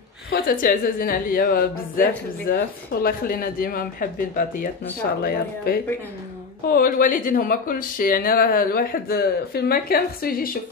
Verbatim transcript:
خواتاتي عزازين عليا بزاف بزاف، والله يخلينا ديما محبين بعضياتنا ان شاء الله يا ربي. والوالدين هما كل شيء، يعني راه الواحد في المكان خصو يجي يشوف